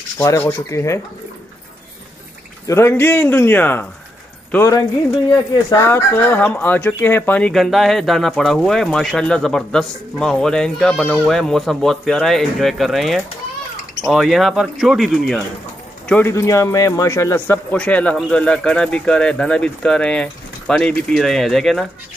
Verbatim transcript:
फारिग हो चुकी है। रंगीन दुनिया, तो रंगीन दुनिया के साथ हम आ चुके हैं। पानी गंदा है, दाना पड़ा हुआ है। माशाल्लाह ज़बरदस्त माहौल है इनका बना हुआ है। मौसम बहुत प्यारा है, एंजॉय कर रहे हैं। और यहाँ पर छोटी दुनिया है, छोटी दुनिया में माशाल्लाह सब कुछ है अल्हम्दुलिल्लाह। खाना भी कर रहे हैं, दाना भी कर रहे हैं, पानी भी पी रहे हैं, देखे ना।